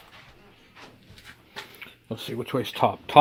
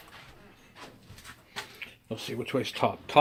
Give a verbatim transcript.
Let's see which way's top. Top.